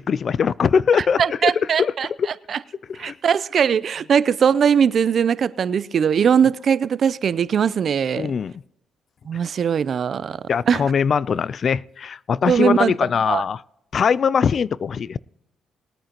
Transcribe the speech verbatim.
っくりしました、僕。確かに、なんかそんな意味全然なかったんですけど、いろんな使い方確かにできますね。うん。面白いなじゃあ、透明マントなんですね。ぁ。透私は何か明マント。なタイムマシーンとか欲しいです。